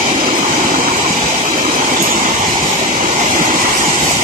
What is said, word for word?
(no speech)